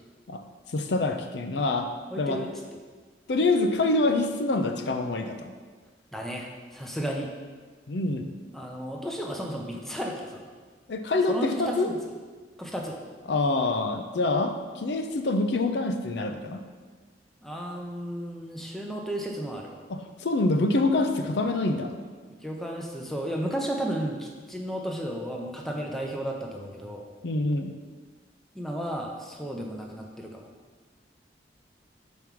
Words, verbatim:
あ、そしたら危険が、でもとりあえず街道は必須なんだ、地下守りだと。だね、さすがに。うん。あの都市のがそもそもみっつあるけどさ。え、街道ってふたつなんですか？ふたつ。ああ、じゃあ記念室と武器保管室になるのかな。あー、収納という説もある。あ、そうなんだ。武器保管室固めないんだ。武器保管室、そう、いや昔は多分キッチンの落とし戸はもう固める代表だったと思うけど、うんうん、今はそうでもなくなってるかも。